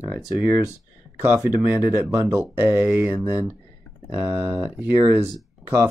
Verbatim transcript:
All right, so here's coffee demanded at bundle A, and then uh, here is coffee